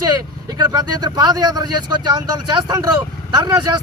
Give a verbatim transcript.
ఇక్కడ పెద్ద ఎత్తున పాదయాత్ర చేసుకొచ్చి ఆందోళన చేస్తుంటారు, ధర్నా చేస్తారు.